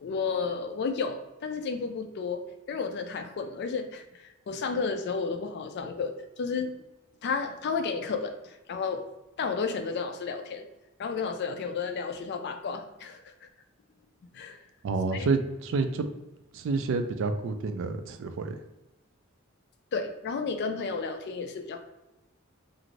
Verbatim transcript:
我我有，但是进步不多，因为我真的太混了，而且我上课的时候我都不好好上课，就是他他会给你课本，然后但我都会选择跟老师聊天，然后跟老师聊天，我都在聊学校八卦。哦，所以所以就是一些比较固定的词汇。对，然后你跟朋友聊天也是比较